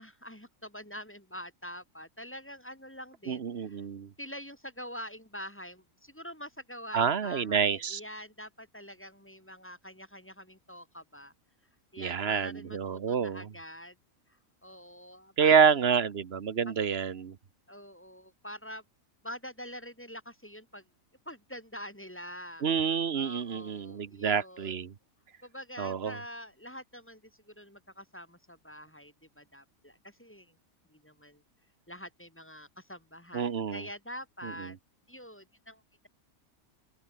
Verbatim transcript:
Anak naman namin bata pa, talagang ano lang Mm, din, mm. sila yung sa gawaing bahay, siguro mas sa gawaing Ay, bahay, nice. 'yan dapat talagang may mga kanya-kanya kaming toka ba. 'Yan, para rin 'Yan, matuto na oo. agad. Oo, Kaya para nga, 'di ba, maganda 'yan. oo, para madadala rin nila kasi yun 'pag pagtanda nila. Mm, mm, mm, mm, Oo, yun. exactly. Kumbaga sa Oo. lahat naman din siguro na magkakasama sa bahay 'di ba dap kasi hindi naman lahat may mga kasambahay, Mm, kaya dapat mm. yun, yun ang pina